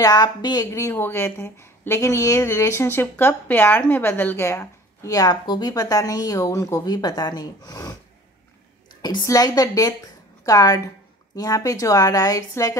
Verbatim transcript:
आप भी एग्री हो गए थे, लेकिन ये रिलेशनशिप कब प्यार में बदल गया ये आपको भी पता नहीं और उनको भी पता नहीं। It's like the death card यहाँ पे जो आ रहा है, इट्स लाइक